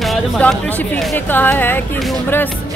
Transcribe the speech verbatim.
doctor Shafiq ने कहा है कि ह्यूमरस